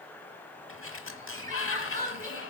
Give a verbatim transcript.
(no speech)